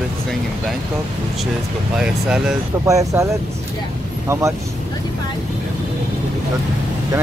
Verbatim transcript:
thing in Bangkok, which is papaya salad. Papaya salad? Yeah. How much? thirty-five. Can I